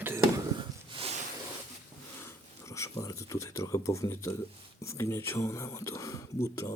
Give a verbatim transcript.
tył. Proszę bardzo, tutaj trochę powgniecione, bo to buta